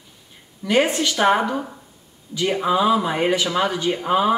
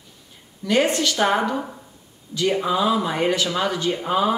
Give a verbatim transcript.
Nesse estado de ama, ele é chamado de ama,